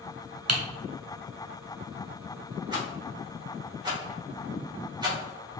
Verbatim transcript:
(no speech)